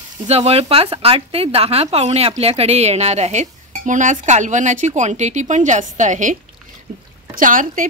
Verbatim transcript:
जवळपास आठ ते दहा पाहुणे आपल्याकडे येणार आहेत, म्हणून आज कालवनाची क्वांटिटी पण जास्त आहे। चार ते